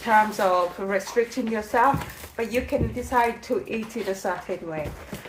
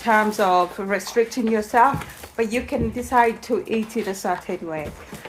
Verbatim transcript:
terms of restricting yourself, but you can decide to eat it a certain way.